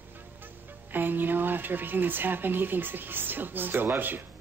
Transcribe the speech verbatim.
And, you know, after everything that's happened, he thinks that he still loves Still loves you.